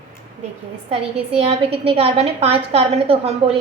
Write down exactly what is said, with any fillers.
देखिए इस तरीके से यहाँ पे कितने कार्बन है, पांच कार्बन है, तो हम बोलेंगे